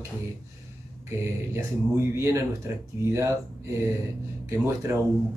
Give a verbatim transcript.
que, que le hace muy bien a nuestra actividad, eh, que muestra un